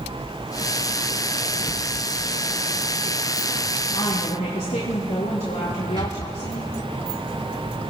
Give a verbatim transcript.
I'm going to make a statement until after the autopsy.